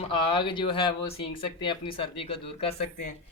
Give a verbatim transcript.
आग जो है वो सेंक सकते हैं, अपनी सर्दी को दूर कर सकते हैं।